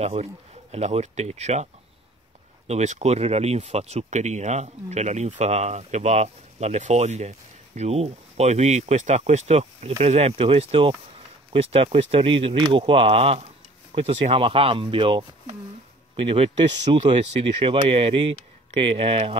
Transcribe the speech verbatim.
la corteccia, dove scorre la linfa zuccherina, mm. cioè la linfa che va dalle foglie giù. Poi qui questa, questo, per esempio questo, questa, questo rigo qua, questo si chiama cambio, mm. quindi quel tessuto che si diceva ieri che è